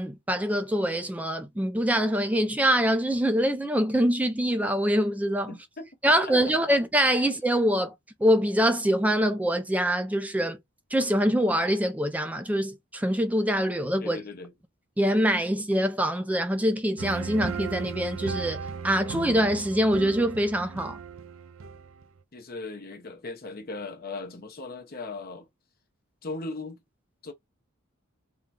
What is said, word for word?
把这个作为什么，嗯，度假的时候也可以去啊，然后就是类似那种根据地吧，我也不知道。然后可能就会在一些我我比较喜欢的国家，就是就喜欢去玩的一些国家嘛，就是纯去度假旅游的国家，对对对对，也买一些房子，然后就是可以这样经常可以在那边就是啊住一段时间，我觉得就非常好。就是有一个变成一个呃怎么说呢，叫周日屋周